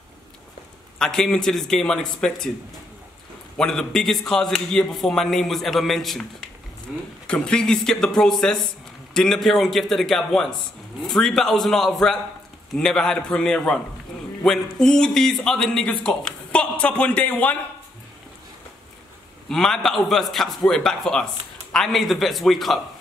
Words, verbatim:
I came into this game unexpected. One of the biggest cards of the year before my name was ever mentioned. Mm-hmm. Completely skipped the process. Didn't appear on Gift of the Gab once. Mm-hmm. Three battles in Art of Rap. Never had a premiere run. Mm-hmm. When all these other niggas got fucked up on day one, my battle verse Caps brought it back for us. I made the vets wake up.